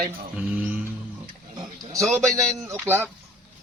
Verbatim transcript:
Mm. So by nine o'clock,